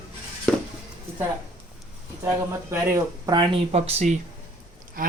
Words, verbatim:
ಈ ಥರ ಈ ಥರ ಮತ್ತು ಬೇರೆ ಪ್ರಾಣಿ ಪಕ್ಷಿ